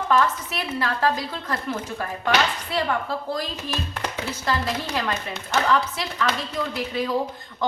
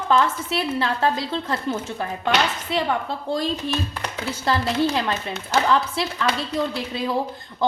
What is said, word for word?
Past से नाता बिल्कुल ख़त्म हो चुका है, पास्ट से अब आपका कोई भी रिश्ता नहीं है माय फ्रेंड्स। अब आप सिर्फ आगे की ओर देख रहे हो